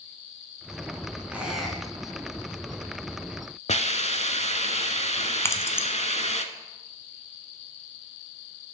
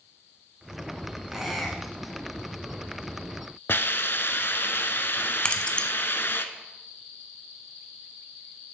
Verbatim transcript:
(no speech)